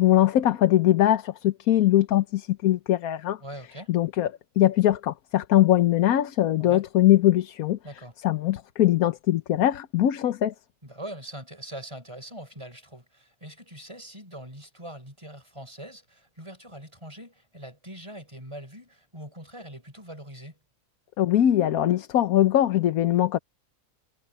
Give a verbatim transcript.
vont lancer parfois des débats sur ce qu'est l'authenticité littéraire, hein. Ouais, OK. Donc, heu, il y a plusieurs camps. Certains voient une menace, heu, Ouais, d'autres une évolution. d'accord. Ça montre que l'identité littéraire bouge sans cesse. Bah, ouais, mais c'est inté c'est assez intéressant au final, je trouve. Est-ce que tu sais si dans l'histoire littéraire française, l'ouverture à l'étranger, elle a déjà été mal vue ou au contraire, elle est plutôt valorisée? Oui, alors l'histoire regorge d'événements